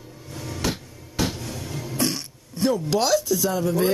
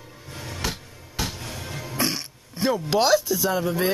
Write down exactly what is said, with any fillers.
No, bust, son of a bitch.